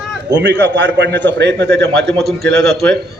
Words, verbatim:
भूमिका पार पाडण्याचा प्रयत्न त्याच्या माध्यमातून केला जातोय।